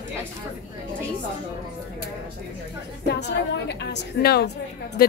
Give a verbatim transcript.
Taste? That's what I wanted to ask her. No, the